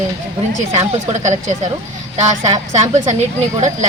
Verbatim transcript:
గురించి శాంపిల్స్ కూడా కలెక్ట్ చేశారు. ఆ శాంపిల్స్ అన్నింటినీ కూడా